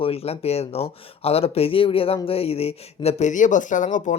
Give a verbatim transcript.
கோவிலுக்குலாம் போயிருந்தோம். அதோட பெரிய வீடியோ தாங்க இது. இந்த பெரிய பஸ்ஸில் தாங்க போனோம்.